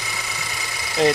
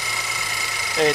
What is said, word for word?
Evet,